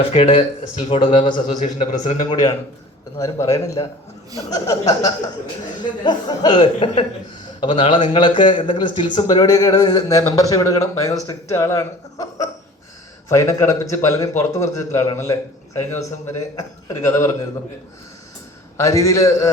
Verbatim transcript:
എഫ്കെയുടെ still photographers അസോസിയേഷന്റെ പ്രസിഡന്റും കൂടിയാണ് എന്ന് ആരും പറയണില്ല. അതെ, അപ്പൊ നാളെ നിങ്ങളൊക്കെ എന്തെങ്കിലും സ്റ്റിൽസും പരിപാടിയൊക്കെ എടുത്ത് മെമ്പർഷിപ്പ് എടുക്കണം. ഭയങ്കര സ്ട്രിക്റ്റ് ആളാണ്, ഫൈനൊക്കെ അടപ്പിച്ച് പലരെയും പുറത്ത് നിർത്തിയിട്ടുള്ള ആളാണ് അല്ലേ. കഴിഞ്ഞ ദിവസം വരെ ഒരു കഥ പറഞ്ഞിരുന്നു. ആ രീതിയിൽ